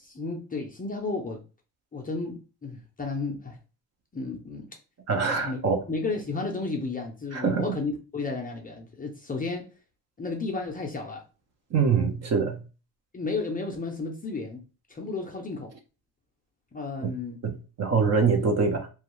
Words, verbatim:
新对新加坡我我真嗯当然哎嗯嗯啊哦每个人喜欢的东西不一样，就是我肯定不会待在那里边。呃，首先那个地方又太小了，嗯是的没有没有什么什么资源，全部都是靠进口。嗯，然后人也多对吧？